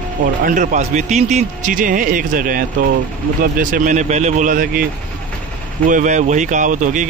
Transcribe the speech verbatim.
और अंडरपास भी, तीन तीन चीज़ें हैं एक जगह हैं। तो मतलब जैसे मैंने पहले बोला था कि वो वही कहावत होगी